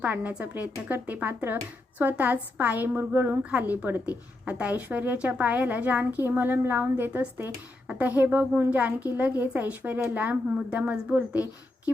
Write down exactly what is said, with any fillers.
काढण्याचा प्रयत्न करते, मात्र स्वतःच पाय मुरगळून खाली पडते. आता ऐश्वर्याच्या पायाला जानकी मलम लावून देत असते. आता हे बघून जानकी लगेच ऐश्वर्याला मुद्दामच बोलते की